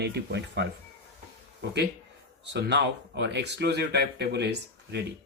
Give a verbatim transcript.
eighty point five. Okay, so now our exclusive type table is ready.